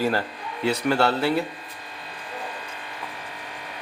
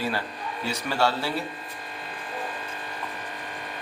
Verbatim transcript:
ये इसमें डाल देंगे।